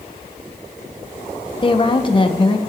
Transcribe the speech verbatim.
They arrived in that very